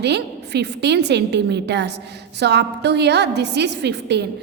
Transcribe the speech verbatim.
in fifteen centimeters. So up to here this is fifteen.